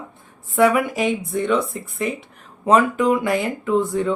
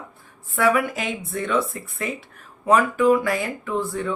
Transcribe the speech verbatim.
seven eight zero six eight one two nine two zero.